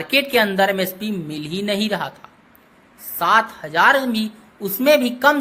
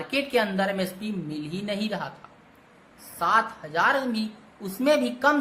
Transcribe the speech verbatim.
Market के अंदर MSP मिल ही नहीं रहा था। सात हजार भी उसमें भी कम